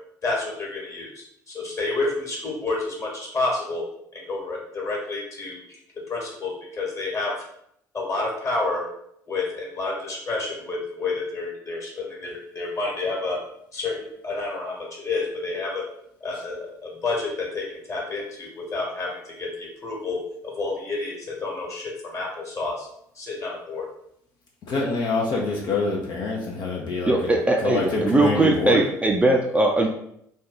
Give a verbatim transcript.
that's what they're going to use. So stay away from the school boards as much as possible and go directly to the principal, because they have a lot of power with and a lot of discretion with the way that they're they're spending their, their money. They have a certain, I don't know how much it is, but they have a, a, a budget that they can tap into without having to get the approval of all the idiots that don't know shit from applesauce sitting on the board. Couldn't they also just go to the parents and have it be like Yo, a hey, collective hey, real quick, board? hey, hey Beth, uh,